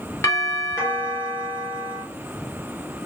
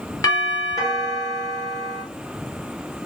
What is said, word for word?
(no speech)